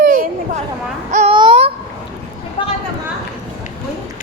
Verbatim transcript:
May pakanta ma? Oo. May pakanta ma?